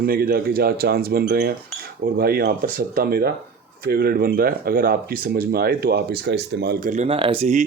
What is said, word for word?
के जाके जहाँ चांस बन रहे हैं। और भाई यहाँ पर सत्ता मेरा फेवरेट बन रहा है, अगर आपकी समझ में आए तो आप इसका इस्तेमाल कर लेना। ऐसे ही